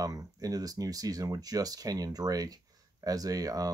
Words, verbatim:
um, into this new season with just Kenyon Drake as a um,